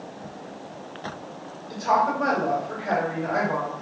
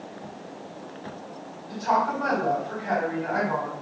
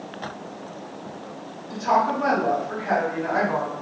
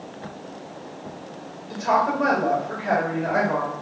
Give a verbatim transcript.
to talk of my love for Katerina Ivanovna.